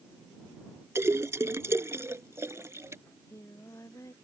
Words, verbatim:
You are my